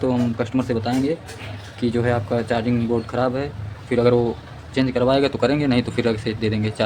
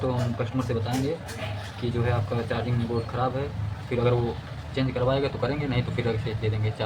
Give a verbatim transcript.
तो हम कस्टमर से बताएंगे कि जो है आपका चार्जिंग बोर्ड ख़राब है, फिर अगर वो चेंज करवाएगा तो करेंगे, नहीं तो फिर ऐसे दे देंगे।